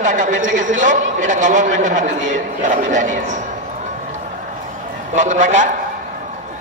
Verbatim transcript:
টাকা বেঁচে গেছিল, এটা গভর্নমেন্টের হাতে দিয়ে তারা বিদায় নিয়েছে। কত টাকা?